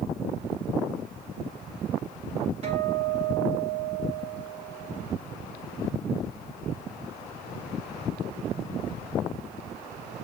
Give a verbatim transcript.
(no speech)